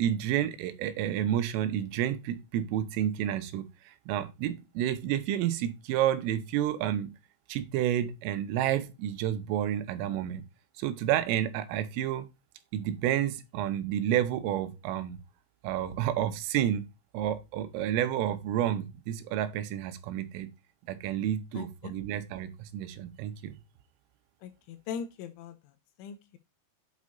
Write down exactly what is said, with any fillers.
it drain a, a, a emotion, it drain pe- people thinking and so. Now they, they, they feel insecure, they feel um cheated, and life is just boring at that moment. So to that end, i, I feel it depends on the level of um uh, of sin, or, or a level of wrong this other person has committed, that can lead to Okay. forgiveness and reconciliation. Thank you. Okay. Thank you about that. Thank you.